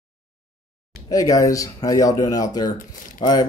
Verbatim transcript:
Hey guys, how y'all doing out there? All right.